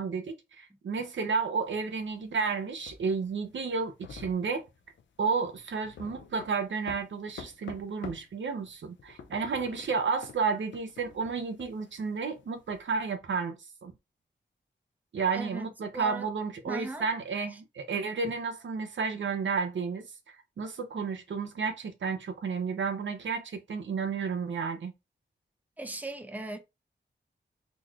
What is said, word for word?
dedik. Mesela o evrene gidermiş. E, yedi yıl içinde o söz mutlaka döner dolaşır seni bulurmuş, biliyor musun? Yani hani bir şeye asla dediysen onu yedi yıl içinde mutlaka yapar mısın? Yani Evet, bu mutlaka arada. bulurmuş. Hı O hı. yüzden e, evrene nasıl mesaj gönderdiğimiz, nasıl konuştuğumuz gerçekten çok önemli. Ben buna gerçekten inanıyorum yani. E şey e,